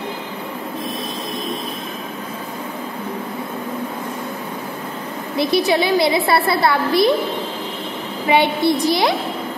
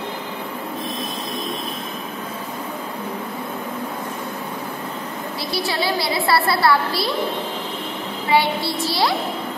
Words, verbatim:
देखिए, चलो मेरे साथ साथ आप भी राइट कीजिए।